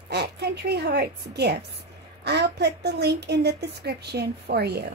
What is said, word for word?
at Country Hearts Gifts. I'll put the link in the description for you.